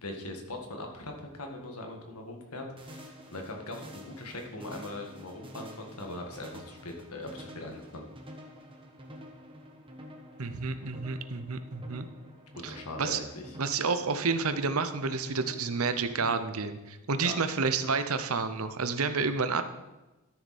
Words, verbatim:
welche Spots man abklappern kann, wenn man so einmal drumherum fährt. Und da gab es eine gute Strecke, wo man einmal drumherum fahren konnte, aber da habe ich es einfach zu spät, äh, habe ich zu spät angefangen. Mhm, mhm, mhm, mhm. Was, was ich auch auf jeden Fall wieder machen will, ist wieder zu diesem Magic Garden gehen. Und diesmal vielleicht weiterfahren noch. Also wir haben ja irgendwann ab